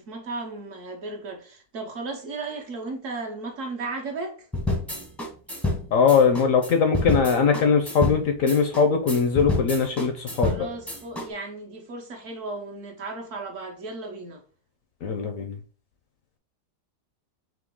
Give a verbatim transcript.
في مطعم برجر. طب خلاص، ايه رأيك لو انت المطعم ده عجبك؟ اه مو- لو كده ممكن انا اكلم صحابي وانت تكلمي صحابك وننزلوا كلنا شلة صحاب بقى. خلاص، فوق يعني دي فرصة حلوة ونتعرف على بعض، يلا بينا. يلا بينا.